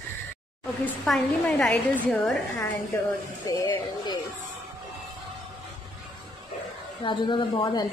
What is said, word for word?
Okay, so finally my ride is here, and uh, there it is. Raju Dada बहुत help